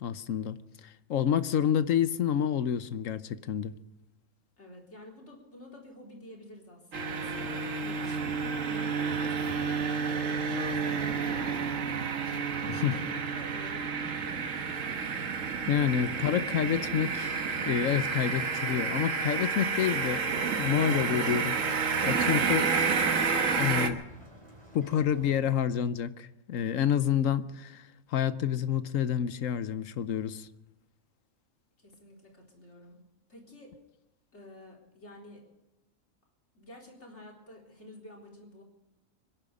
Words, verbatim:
aslında. Olmak zorunda değilsin ama oluyorsun gerçekten de. Evet, yani bu da buna da bir hobi diyebiliriz aslında. Mesela yurt dışında okuduğum zamanlarda yazılımcılık yapıyordum ve öğreniyordum. Yani para kaybetmek e, evet kaybettiriyor ama kaybetmek değil de moral veriyorum. Ya çünkü e, bu para bir yere harcanacak. E, en azından hayatta bizi mutlu eden bir şey harcamış oluyoruz. Kesinlikle katılıyorum. Peki e, yani gerçekten hayatta henüz bir amacını bulup